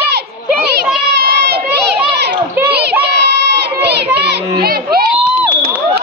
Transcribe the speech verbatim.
Defense! Defense! Defense! Defense! Yes, yes!